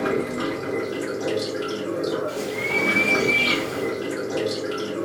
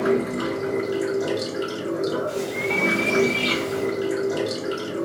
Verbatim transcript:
(no speech)